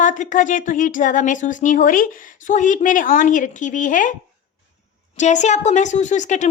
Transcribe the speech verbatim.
साथ रखा जाए तो हीट ज़्यादा महसूस नहीं हो रही। सो हीट मैंने ऑन ही रखी हुई है। जैसे आपको महसूस हो इसका